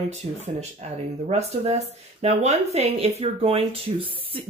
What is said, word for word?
To finish adding the rest of this. Now, one thing, if you're going to